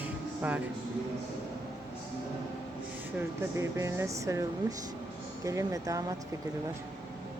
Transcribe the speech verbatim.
var. Şurada birbirine sarılmış gelin ve damat figürü var.